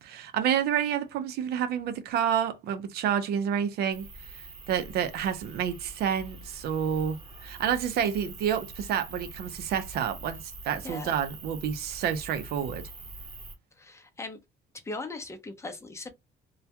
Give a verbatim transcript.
I mean, are there any other problems you've been having with the car, well, with charging? Is there anything that that hasn't made sense, or? And as I say, the the Octopus app, when it comes to setup, once that's all Yeah. done, will be so straightforward. Um, to be honest, we've been pleasantly